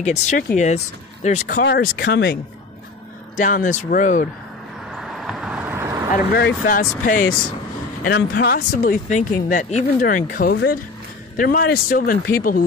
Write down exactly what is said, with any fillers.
What gets tricky is there's cars coming down this road at a very fast pace, and I'm possibly thinking that even during COVID, there might have still been people who